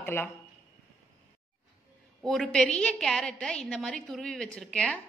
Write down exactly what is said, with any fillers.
பார்க்கலாம். ஒரு பெரிய கேரட்டை இந்த மாதிரி துருவி வச்சிருக்கேன்.